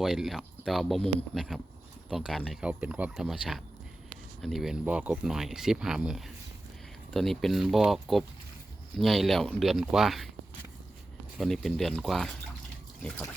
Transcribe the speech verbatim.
ไว้แล้วแต่ว่าบ่มุงนะครับต้องการให้เขาเป็นความธรรมชาติอันนี้เป็นบ่อกบหน่อยสิบห้ามือตัวนี้เป็นบ่อกบใหญ่แล้วเดือนกว่าตัวนี้เป็นเดือนกว่านี่ครับ